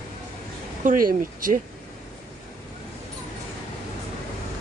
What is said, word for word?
Kuru yemişçi.